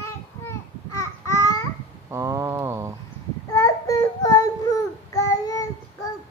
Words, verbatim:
Oh.